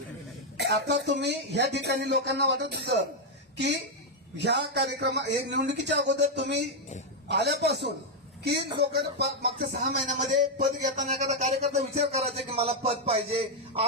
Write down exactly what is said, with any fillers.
आता तुम्ही ह्या ठिकाणी लोकांना वाटत होतं की ह्या कार्यक्रमा निवडणुकीच्या अगोदर तुम्ही आल्यापासून की लोकांना मागच्या सहा महिन्यामध्ये पद घेताना एखादा कार्यकर्ता विचार करायचा की मला पद पाहिजे.